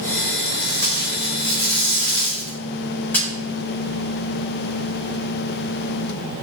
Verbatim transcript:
(no speech)